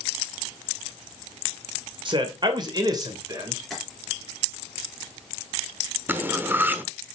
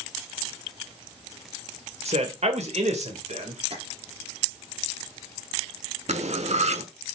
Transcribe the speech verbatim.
said, I was innocent then.